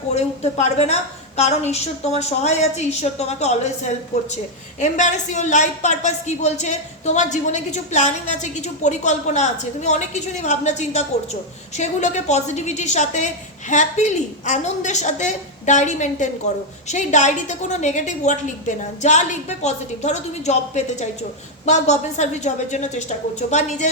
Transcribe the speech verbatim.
করে উঠতে পারবে না, কারণ ঈশ্বর তোমার সহায় আছে, ঈশ্বর তোমাকে অলওয়েজ হেল্প করছে। এমব্যারেস ইওর লাইফ পারপাস কি বলছে? তোমার জীবনে কিছু প্ল্যানিং আছে, কিছু পরিকল্পনা আছে, তুমি অনেক কিছু নিয়ে ভাবনা চিন্তা করছো, সেগুলোকে পজিটিভিটির সাথে হ্যাপিলি আনন্দের সাথে ডায়েরি মেনটেন করো। সেই ডায়েরিতে কোনো নেগেটিভ ওয়ার্ড লিখবে না, যা লিখবে পজিটিভ। ধরো তুমি জব পেতে চাইছো বা গভর্নমেন্ট সার্ভিস জবের জন্য চেষ্টা করছো বা নিজের